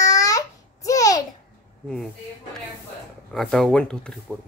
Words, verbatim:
I Z. Hmm. आता one two three four.